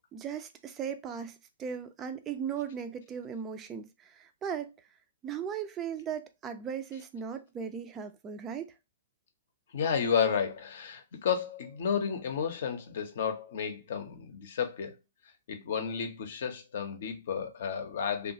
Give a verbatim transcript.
just say positive and ignore negative emotions. But now I feel that advice is not very helpful, right? Yeah, you are right. Because ignoring emotions does not make them disappear. It only pushes them deeper uh, where they